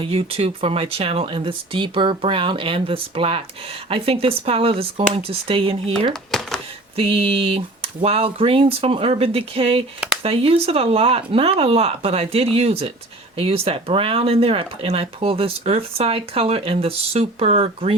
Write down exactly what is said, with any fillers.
YouTube for my channel, and this deeper brown and this black. I think this palette is going to stay in here. The Wild Greens from Urban Decay, I use it a lot, not a lot, but I did use it. I used that brown in there, and I pull this Earthside color and the super green